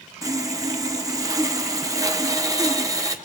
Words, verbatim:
(no speech)